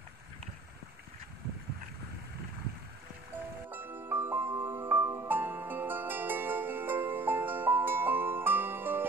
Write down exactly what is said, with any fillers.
(no speech)